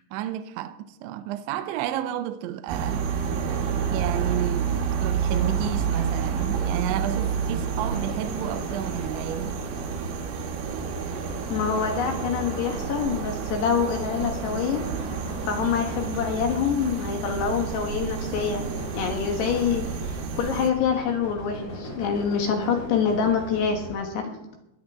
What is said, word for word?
عندِك حق بصراحة، بس ساعات العيلة برضه بتبقى يعني ما بتحبكيش مثلًا، يعني أنا باشوف في صحاب بيحبوا أكتر من العيلة. ما هو ده أحيانًا بيحصل، بس لو العيلة سوية فهُم هيحبوا عيالهم هيطلعوهم سويين نفسيًا، يعني زي كل حاجة فيها الحلو والوحش، يعني مش هنحط إن ده مقياس مثلًا.